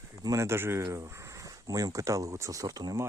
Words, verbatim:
В мене навіть в моєму каталогу цього сорту немає.